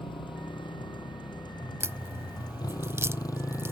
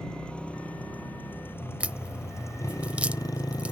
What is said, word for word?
(no speech)